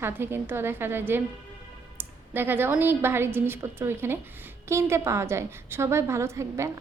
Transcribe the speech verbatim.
সাথে কিন্তু দেখা যায় যে দেখা যায় অনেক বাহারি জিনিসপত্র এখানে কিনতে পাওয়া যায়। সবাই ভালো থাকবেন।